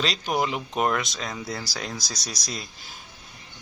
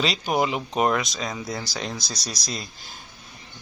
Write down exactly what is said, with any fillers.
Great Wall of course, and then sa N C C C.